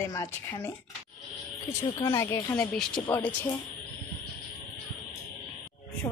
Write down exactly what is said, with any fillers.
মাঝখানে কিছুক্ষণ আগে এখানে বৃষ্টি পড়েছে।